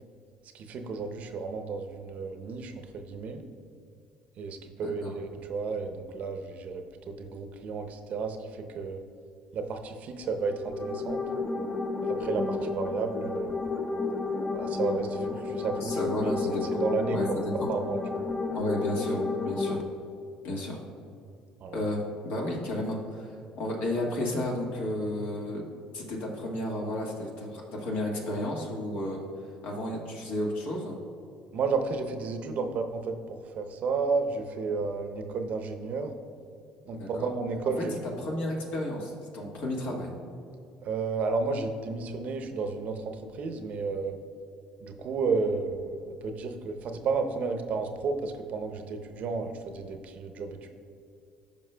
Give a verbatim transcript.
Ce qui fait qu'aujourd'hui, je suis vraiment dans une niche, entre guillemets. Et ce qui peut, D'accord. et, tu vois, et donc là, je vais gérer plutôt des gros clients, et cetera. Ce qui fait que la partie fixe, ça va être intéressante. Après, la partie variable, euh, bah, ça va rester fluctueux, Ça, voilà, mais ça c'est dans dépend. l'année, Ouais, quoi. ça Pas par dépend. mois, tu vois. Ah ouais, bien sûr, bien sûr, bien sûr. Voilà. Euh, bah oui, carrément. On va- Et après ça, donc, euh, c'était ta première, euh, voilà, c'était ta, ta première expérience ou euh, avant tu faisais autre chose? Moi, j'- après, j'ai fait des études en, en fait pour faire ça. J'ai fait euh, une école d'ingénieur. Donc pendant D'accord. mon En école, fait, j'ai c'est ta première expérience, c'est ton premier travail. Euh, alors moi j'ai démissionné, je suis dans une autre entreprise, mais euh, du coup euh, on peut dire que, enfin c'est pas ma première expérience pro parce que pendant que j'étais étudiant, euh, je faisais des petits jobs études.